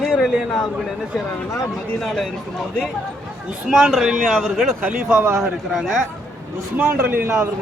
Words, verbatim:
அமீர் அலினா அவர்கள் என்ன செய்கிறாங்கன்னா மதீனாவில் இருக்கும்போது உஸ்மான் ரலினா அவர்கள் கலீஃபாவாக இருக்கிறாங்க. உஸ்மான் ரலினா அவர்கள்